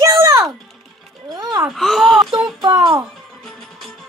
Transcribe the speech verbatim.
丢了！啊，东宝。